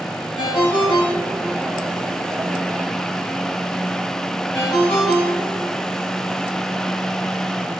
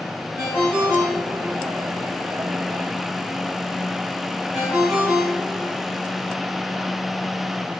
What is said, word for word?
(no speech)